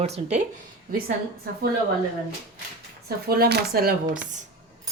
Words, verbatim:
Oats ఉంటాయి. ఇవి sun Saffola వాళ్ళవండి, Saffola masala oats.